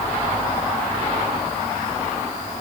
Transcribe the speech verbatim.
(no speech)